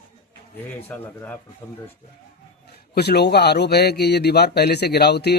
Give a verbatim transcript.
ये ऐसा लग रहा है प्रथम दृष्टया। कुछ लोगों का आरोप है कि ये दीवार पहले से गिराव थी